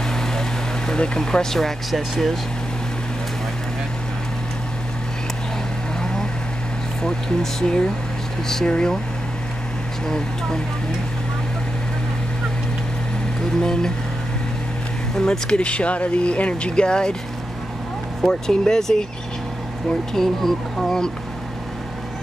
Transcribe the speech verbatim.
where the compressor access is. Uh, fourteen seer, still serial. So twenty. Goodman. And let's get a shot of the energy guide. fourteen busy. fourteen heat pump.